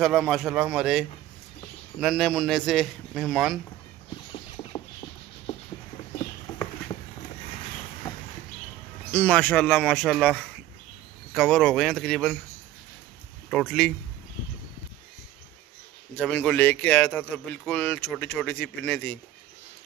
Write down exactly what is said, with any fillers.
माशाल्लाह माशाल्लाह हमारे नन्हे मुन्ने से मेहमान। माशाल्लाह माशाल्लाह कवर हो गए हैं तकरीबन टोटली। जब इनको लेके आया था तो बिल्कुल छोटी छोटी सी पिन्ने थी,